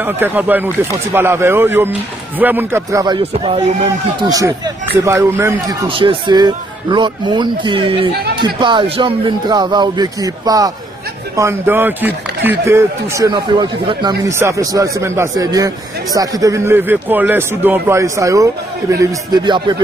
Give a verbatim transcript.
En quelques employés nous te font pas la veille, yo vrai monde qui travaille, c'est pas eux même qui touché. C'est pas eux même qui touché, c'est l'autre monde qui qui pas jamais vinn travail ou bien qui pas en dedans qui qui te touché dans période qui fait dans ministère fédéral semaine passée bien, ça qui te vinn lever colère sous employé ça yo et bien depuis après